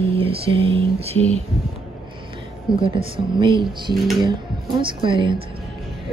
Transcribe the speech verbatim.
E, gente, agora são meio-dia, onze e quarenta.